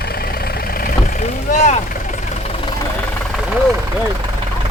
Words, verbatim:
Bismillah.